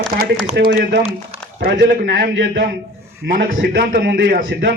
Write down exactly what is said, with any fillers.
పార్టీకి సేవ చేద్దాం, ప్రజలకు న్యాయం చేద్దాం. మనకు సిద్ధాంతం ఉంది, ఆ సిద్ధాంతం